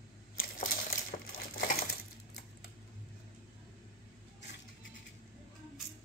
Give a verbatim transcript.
(no speech)